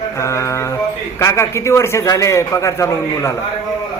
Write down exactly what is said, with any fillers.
काका किती वर्ष झाले पगार चालू मुलाला?